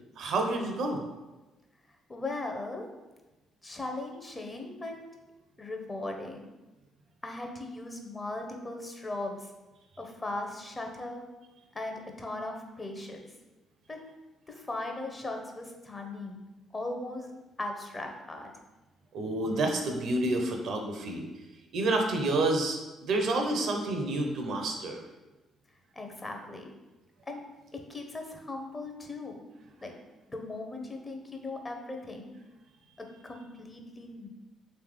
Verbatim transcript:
How did it go? Well, challenging but rewarding. I had to use multiple strobes, a fast shutter, and a ton of patience. But the final shots were stunning, almost abstract art. Oh, that's the beauty of photography. Even after years, there's always something new to master. Exactly. And it keeps us humble too. Like the moment you think you know everything, a completely